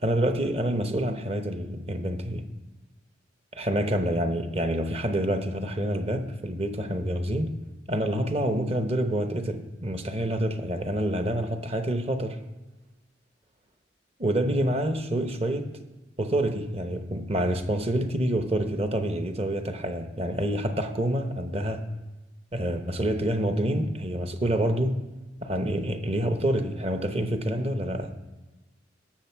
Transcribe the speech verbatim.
انا دلوقتي انا المسؤول عن حمايه ال- البنت دي، حمايه كامله. يعني يعني لو في حد دلوقتي فتح لنا الباب في البيت واحنا متجوزين، انا اللي هطلع وممكن اتضرب واتقتل، مستحيل اللي هتطلع. يعني انا اللي دايما احط حياتي للخطر. وده بيجي معاه شو شويه authority. يعني مع responsibility بيجي authority، ده طبيعي، دي طبيعه الحياه. يعني اي حتى حكومه عندها آه، مسؤوليه تجاه المواطنين، هي مسؤوله برضو عن إيه- إيه- ليها authority. احنا متفقين في الكلام ده ولا لا؟